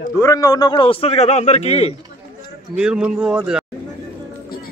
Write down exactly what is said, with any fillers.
దూరంగా ఉన్నా కూడా వస్తుంది కదా అందరికి, మీరు ముందు పోవద్దు.